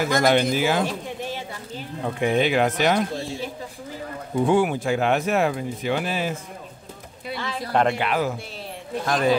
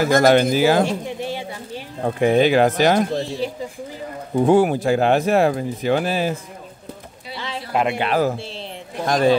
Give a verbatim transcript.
Dios la bendiga. Ok, gracias. Uh, muchas gracias. Bendiciones. Cargado. A ver.